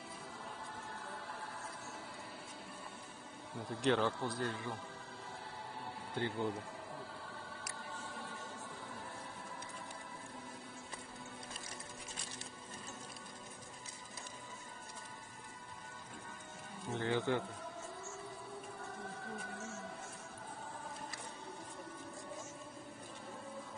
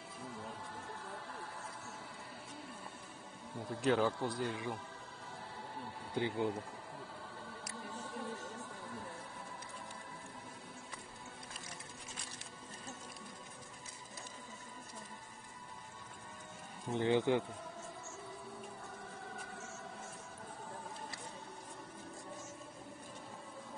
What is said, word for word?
Это Геракл здесь жил три года. Или вот это.